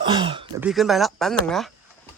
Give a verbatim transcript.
เดี๋ยวพี่ขึ้นไปละแป๊บหนึ่งนะ